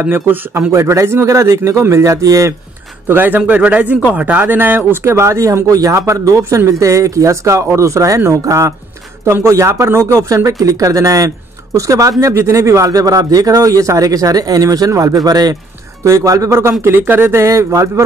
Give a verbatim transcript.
में कुछ हमको एडवर्टाइजिंग वगैरह देखने को मिल जाती है। तो गाइस हमको एडवर्टाइजिंग को हटा देना है। उसके बाद ही हमको यहाँ पर दो ऑप्शन मिलते हैं, एक यस का और दूसरा है नो का। तो हमको यहाँ पर नो के ऑप्शन पे क्लिक कर देना है। उसके बाद में अब जितने भी वॉलपेपर आप देख रहे हो ये सारे के सारे एनिमेशन वॉलपेपर है। तो एक वॉलपेपर को हम क्लिक कर देते हैं। वॉलपेपर